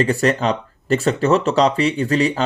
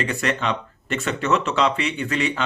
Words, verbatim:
तरीके से आप देख सकते हो। तो काफ़ी इजीली